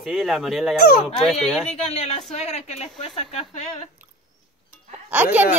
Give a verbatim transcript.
Sí, la Mariela ya lo hemos puesto. Ay, ahí díganle a la suegra que les cuesta café. ¿A quién